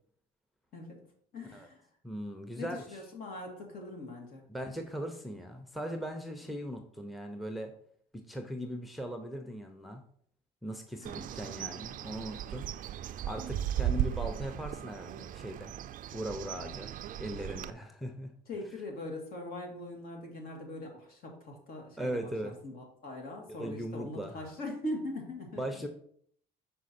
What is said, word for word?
Evet. Evet. Hmm, Ne güzelmiş. düşünüyorsun? Ben hayatta kalırım bence. Bence kalırsın ya. Sadece bence şeyi unuttun yani böyle bir çakı gibi bir şey alabilirdin yanına. Nasıl kesip gideceksin yani. Onu unuttun. Artık kendin bir balta yaparsın herhalde şeyde. Vura vura ağaca. Ellerinde. Şeydir ya, böyle survival oyunlarda genelde böyle ahşap tahta şeyle Evet evet. başlarsın baltayla. Ya da Sonra işte ona yumrukla. taş. Başlık